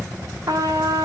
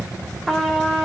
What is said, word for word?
(no speech)